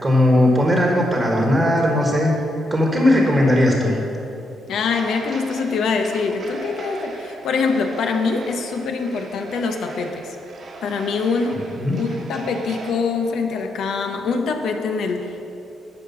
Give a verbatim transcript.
Como poner algo para adornar, no sé. ¿Cómo qué me recomendarías tú? Ay, mira qué justo eso te iba a decir. ¿Tú qué crees? Por ejemplo, para mí es súper importante los tapetes. Para mí un, un tapetico frente a la cama, un tapete en el